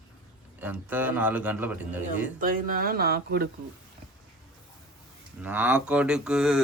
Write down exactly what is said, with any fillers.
ఎంత నాలుగు గంటలు పట్టింది ఎంతైనా నా కొడుకు నా కొడుకు